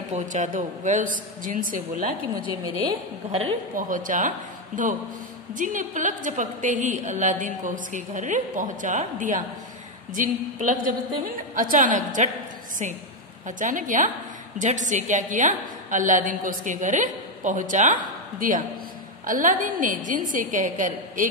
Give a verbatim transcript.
पहुंचा दो। वह उस जिन से बोला कि मुझे मेरे घर पहुंचा दो। जिन ने पलक झपकते ही अलादीन को उसके घर पहुंचा दिया। जिन पलक झपकते हुए अचानक झट से, अचानक या झट से क्या किया, अलादीन को उसके घर पहुंचा दिया। अलादीन ने जिन से कहकर एक